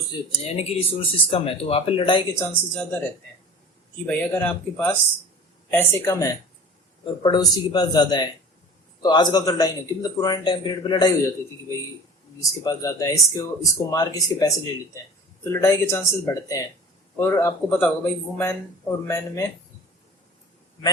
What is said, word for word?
यानी कि रिसोर्सेज कम है, तो वहां पे लड़ाई के चांसेस ज्यादा रहते हैं कि भाई अगर आपके पास पैसे कम है और पड़ोसी के पास ज्यादा है तो आजकल तो लड़ाई नहीं होती, मतलब पुराने टाइम पीरियड पे लड़ाई हो जाती थी कि भाई इसके पास ज्यादा है, इसको इसको मार के इसके पैसे ले लेते हैं, तो लड़ाई के चांसेस बढ़ते हैं। और आपको पता होगा भाई वुमेन और मैन में